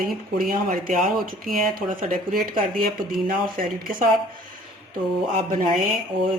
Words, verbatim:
पूड़ियाँ हमारी तैयार हो चुकी हैं। थोड़ा सा डेकोरेट कर दिया पुदीना और सैलेड के साथ। तो आप बनाएं और